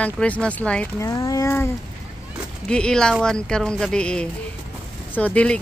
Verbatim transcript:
Ang Christmas light nga giilawan karong gabi eh. So dili